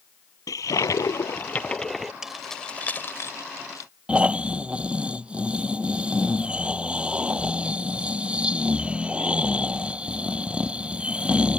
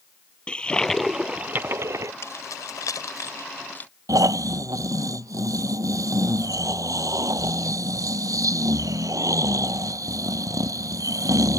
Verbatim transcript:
(no speech)